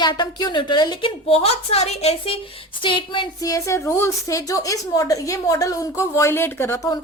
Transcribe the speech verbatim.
atom क्यों neutral है, लेकिन बहुत सारी ऐसी स्टेटमेंट्स थी, ऐसे रूल्स थे जो इस मॉडल ये मॉडल उनको वायलेट कर रहा था,